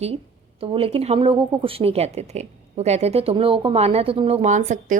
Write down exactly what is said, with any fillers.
की, तो वो लेकिन हम लोगों को कुछ नहीं कहते थे। वो कहते थे तुम लोगों को मानना है तो तुम लोग मान सकते हो,